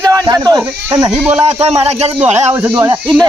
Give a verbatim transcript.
નહીં બોલાય તો મારા ઘેર દોડે આવે છે દોડે